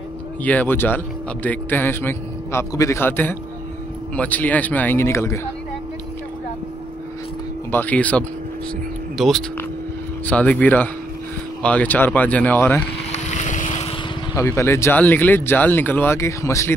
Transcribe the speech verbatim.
यह है वो जाल। अब देखते हैं इसमें, आपको भी दिखाते हैं, मछलियाँ इसमें आएंगी निकल के। बाकी सब दोस्त सादिक बीरा आगे चार पांच जने और हैं। अभी पहले जाल निकले, जाल निकलवा के मछली